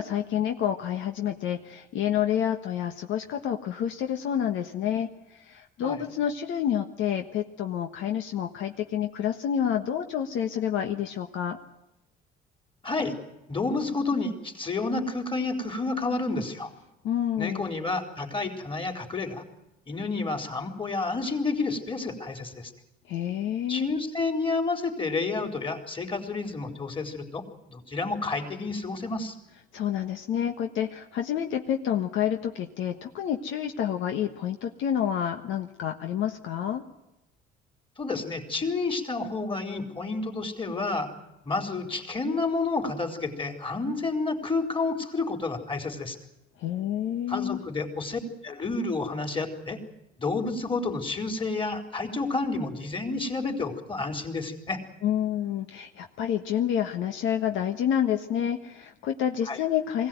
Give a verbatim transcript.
最近猫を飼い始めて、家のレイアウトや過ごし方を工夫しているそうなんですね。動はい。物の種類によって、ペットも飼い主も快適に暮らすにはどう調整すればいいでしょうか？はい。動物ごとに必要な空間や工夫が変わるんですよ。うん、猫には高い棚や隠れ家、犬には散歩や安心できるスペースが大切ですね。へえ、習性に合わせてレイアウトや生活リズムを調整すると、どちらも快適に過ごせます。そうなんですね。こうやって初めてペットを迎えるときって、特に注意した方がいいポイントっていうのは何かありますか？そうですね。注意した方がいいポイントとしては、まず危険なものを片付けて安全な空間を作ることが大切です。へ家え、族でお世話やルールを話し合って、動物ごとの習性や体調管理も事前に調べておくと安心ですよね。うん、やっぱり準備や話し合いが大事なんですね。こういった実はい。際に開